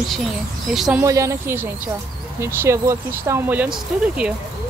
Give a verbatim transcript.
Eles estão molhando aqui, gente, ó. A gente chegou aqui, estavam molhando isso tudo aqui, ó.